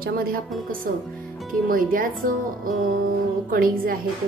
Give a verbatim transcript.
त्याच्यामध्ये आपण कसं की मैद्याचं कणिक जे आहे ते